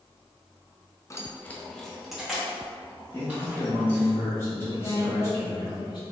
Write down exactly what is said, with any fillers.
It kind of wants to merge into a Yeah, I starch like it can.